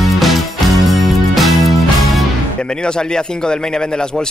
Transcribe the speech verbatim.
Bienvenidos al día cinco del Main Event de las World